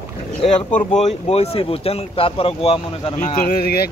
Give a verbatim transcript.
এরপর বই বইছি বুঝছেন, তারপরে গোয়া মনে করেন